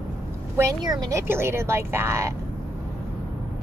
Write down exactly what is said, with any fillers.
when you're manipulated like that,